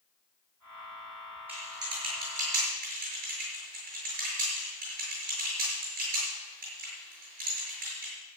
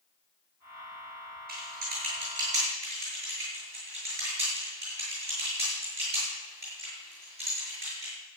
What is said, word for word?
(no speech)